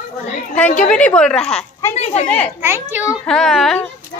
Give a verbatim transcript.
Thank you भी नहीं बोल रहा है। Thank you. हाँ